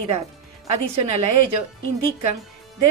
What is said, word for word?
Adicional a ello, indican